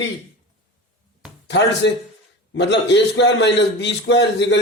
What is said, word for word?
third से, मतलब ए square minus B square equal